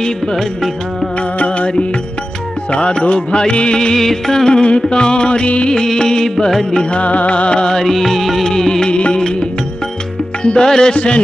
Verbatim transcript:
बलिहारी साधु भाई संतोरी बलिहारी दर्शन